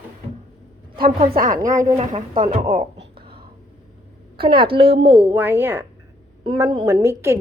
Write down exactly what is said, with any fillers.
ทำความสะอาดง่ายด้วยนะคะตอนเอาออกขนาดลืมหมูไว้อ่ะมันเหมือนมีกลิ่น